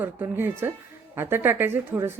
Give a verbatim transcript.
परतून घ्यायचं. आता टाकायचे थोडंसं